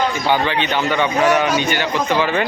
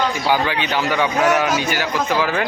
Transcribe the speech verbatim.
বাদ বাকি দাম দর আপনারা নিজেরা করতে পারবেন।